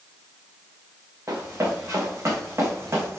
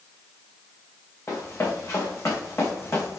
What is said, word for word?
(no speech)